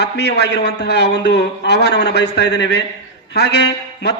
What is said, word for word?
ಆತ್ಮೀಯವಾಗಿರುವಂತಹ ಒಂದು ಆಹ್ವಾನವನ್ನು ಬಯಸ್ತಾ ಇದ್ದೇನೆ. ಹಾಗೆ